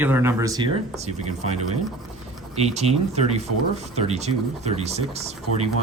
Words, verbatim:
Regular numbers here. See if we can find a way. eighteen, thirty-four, thirty-two, thirty-six, forty-one.